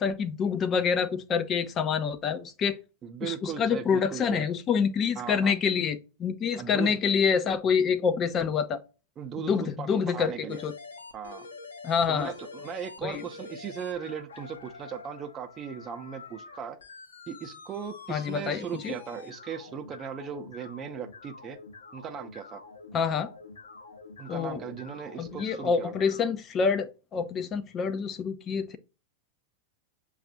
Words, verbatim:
था कि दुग्ध वगैरह कुछ करके एक सामान होता है, उसके उस बिल्कुल उसका जो सही, बिल्कुल प्रोडक्शन है सही। उसको इंक्रीज हाँ, करने हाँ। के लिए इंक्रीज हाँ, करने दूध के लिए ऐसा कोई एक ऑपरेशन हुआ था। दूध को दुग्ध प दुग्ध बढ़ाने करके के लिए। कुछ होता। हाँ, हाँ तो हाँ मैं हाँ, तो मैं एक और वही। क्वेश्चन इसी से रिलेटेड तुमसे पूछना चाहता हूँ, जो काफ़ी एग्ज़ाम में पूछता है, कि इसको हाँ जी, किसने बताइए, शुरू किया पूछिए। था? इसके शुरू करने वाले जो वे मेन व्यक्ति थे, उनका नाम क्या था? हाँ हाँ। उनका नाम क्या था, तो जिन्होंने अब इसको ये शुरू किया? ऑपरेशन फ्लड ऑपरेशन फ्लड जो शुरू किए थे,